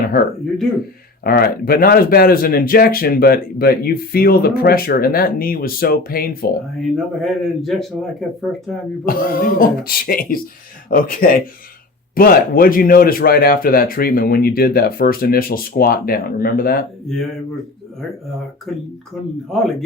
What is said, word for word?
hurt. You do. All right, but not as bad as an injection, but but you feel the pressure, and that knee was so painful. I ain't never had an injection like that first time you put my knee there. Oh, jeez. Okay. But what'd you notice right after that treatment when you did that first initial squat down? Remember that? Yeah, it was. I uh, couldn't couldn't hardly get